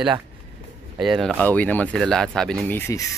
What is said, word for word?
Sila. Ayan, nakauwi naman sila lahat, sabi ni Missus